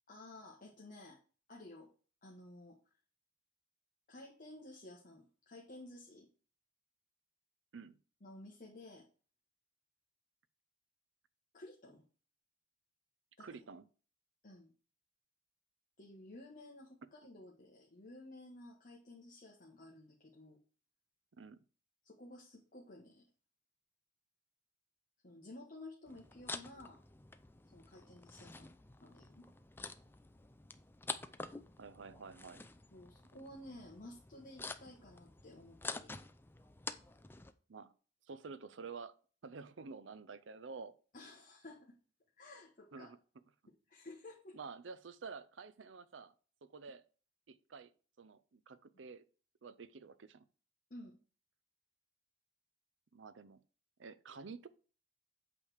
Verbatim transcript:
ああ、えっとね、あるよ。あの、回転寿司屋さん、回転寿司うん。のお店で、クリトンだっけな。クリトン。うん。っていう有名な、北海道で有名な回転寿司屋さんがあるんだけど、うん。そこがすっごくね、その地元の人も行くような、その回転寿司屋さんなんだよね。はいはいはいはい。そう、そこはね、マストで行きたいかなって思ってる。まあ、そうするとそれは食べ物なんだけど、そっか。まあ、じゃあそしたら海鮮はさ、そこで一回、その、確定はできるわけじゃん。うん。まあでも、え、カニと